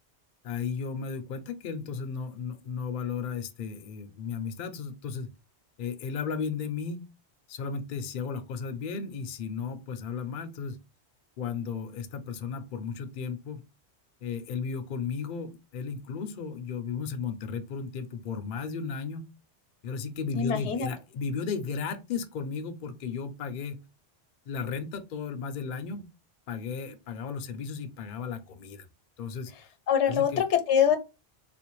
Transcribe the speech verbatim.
Ahí yo me doy cuenta que él entonces no no no valora, este, eh, mi amistad. Entonces entonces, eh, él habla bien de mí solamente si hago las cosas bien y si no, pues habla mal. Entonces, cuando esta persona por mucho tiempo, eh, él vivió conmigo, él incluso yo vivimos en Monterrey por un tiempo, por más de un año, y ahora sí que vivió de Imagínate. gra vivió de gratis conmigo porque yo pagué la renta todo el más del año, pagué pagaba los servicios y pagaba la comida. Entonces, Ahora, lo así otro que que te iba